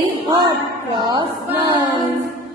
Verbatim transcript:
hop, cross, buns.